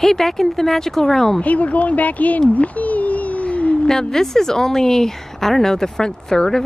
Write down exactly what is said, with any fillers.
Hey, back into the magical realm. Hey, we're going back in. Whee! Now this is only, I don't know, the front third of